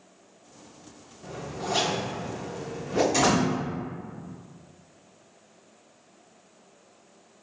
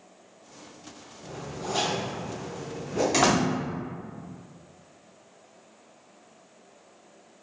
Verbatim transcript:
(no speech)